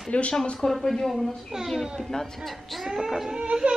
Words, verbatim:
Илюша, мы скоро пойдем, у нас девять пятнадцать, часы показывают.